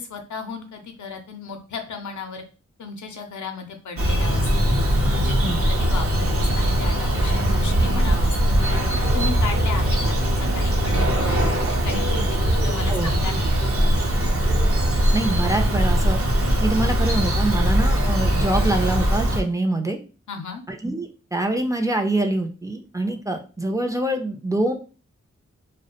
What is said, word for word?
स्वतःहून कधी घरातून मोठ्या प्रमाणावर तुमच्या ज्या घरामध्ये पडलेल्या वस्तू म्हणजे तुम्ही कधी वापरत असताना त्या अनावश्यक गोष्टी म्हणा वस्तू म्हणा, तुम्ही काढल्या आहेत का? तुमचा काही अनुभव, काही छोटी गोष्ट मला हो. सांगाल का? नाही, बऱ्याच वेळा असं मी तुम्हाला खरं सांगू का, मला ना अ, जॉब लागला होता चेन्नईमध्ये हां, हां. आणि त्यावेळी माझी आई आली होती आणि क जवळ-जवळ दोन